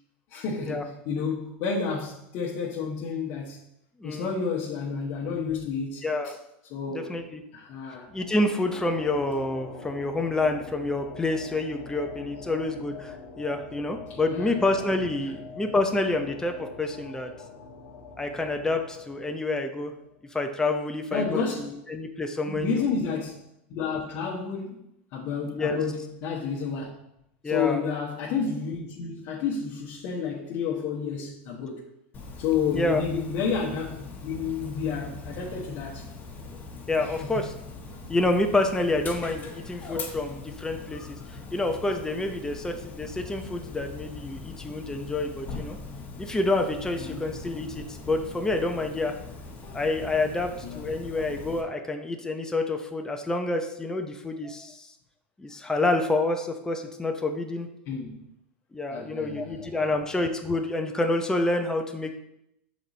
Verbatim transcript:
Yeah. You know, when you have tasted something that is not Mm. yours and, and you are not used to it, Yeah. so Definitely. uh, Eating food from your from your homeland, from your place where you grew up in, it's always good. Yeah, you know. But me yeah, personally, me personally, I'm the type of person that I can adapt to anywhere I go. If I travel, if I yeah, go to because any place the somewhere new. reason is that you have traveled abroad abroad, Yes. that's the reason why. So you Yeah. have I think you you should at least you should spend like three or four years abroad. So you'll Yeah. be very adapt you'll be uh, adapted to that. Yeah, of course. You know, me personally, I don't mind eating food from different places. You know, of course, there may be there's certain, there's certain foods that maybe you eat you won't enjoy, but you know, if you don't have a choice, you can still eat it. But for me, I don't mind. Yeah, I I adapt to anywhere I go. I can eat any sort of food as long as you know the food is is halal for us. Of course, it's not forbidden. Mm. Yeah, you know, you eat it, and I'm sure it's good, and you can also learn how to make